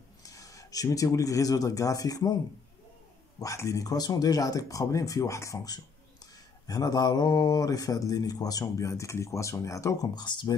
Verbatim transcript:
شي تيقول لك ريزودر غرافيكمون واحد لينيكواسيون ديجا عطيك بروبليم في واحد الفونكسيون. هنا ضروري في هاد لينيكواسيون بيان ديك ليكواسيون اللي عطوكم خاص